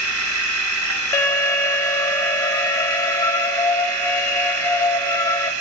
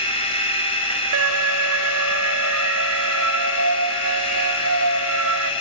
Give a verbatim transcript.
(no speech)